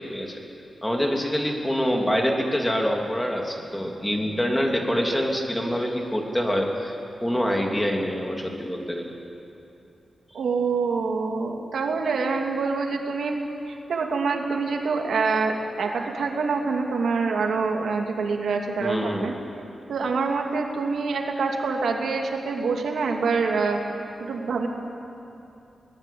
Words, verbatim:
পেয়েছে। আমাদের বেসিক্যালি কোনো বাইরের দিকটা যা রং করার আছে, তো ইন্টারনাল ডেকোরেশন কিরম ভাবে কি করতে হয় কোনো আইডিয়াই নেই আমার, সত্যি বলতে গেলে। ও, তাহলে আমি বলবো যে তুমি দেখো, তোমার তুমি যেহেতু আহ, একা তো থাকবে না ওখানে, তোমার আরো আহ, যে কলিগরা আছে তারাও হুম থাকবে। তো আমার মতে তুমি একটা কাজ করো, তাদের সাথে বসে না একবার আহ, একটু ভাবে